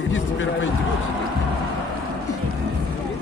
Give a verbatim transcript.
Вниз теперь пойдет.